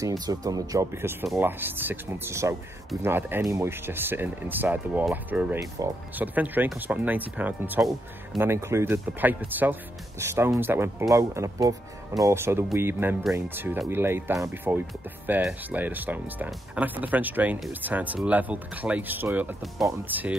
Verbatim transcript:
seems to have done the job, because for the last six months or so we've not had any moisture sitting inside the wall after a rainfall. So the French drain cost about ninety pounds in total, and that included the pipe itself, the stones that went below and above, and also the weave membrane too that we laid down before we put the first layer of stones down. And after the French drain, it was time to level the clay soil at the bottom tier